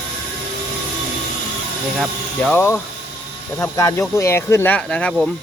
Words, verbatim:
นี่ครับเดี๋ยวจะทำการยกตู้แอร์ขึ้นแล้วนะครับผม